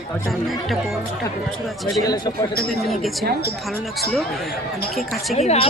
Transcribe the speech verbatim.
সামনে একটা বড় একটা পুকুর আছে, সেই পুকুরটাতে নিয়ে গেছিলাম, খুব ভালো লাগছিল। অনেকে কাছে গিয়ে